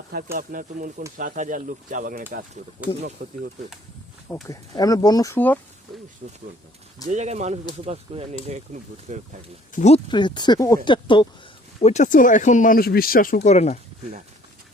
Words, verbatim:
থাকতো আপনার তো মনে করুন সাত হাজার লোক চা বাগানে কাজ করতো, কোনো ক্ষতি হতো। ওকে, এমনি বন্য শুয়োর যে জায়গায় মানুষ বসবাস করে এই জায়গায় কোনো ভূত প্রেত থাকে না। ভূত প্রেত ওইটা তো ওইটা তো এখন মানুষ বিশ্বাসও করে না। না